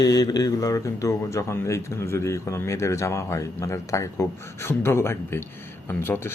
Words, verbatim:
এইগুলোর কিন্তু যখন এই যদি কোনো মেয়েদের জামা হয় মানে তাকে খুব সুন্দর লাগবে, মানে যথেষ্ট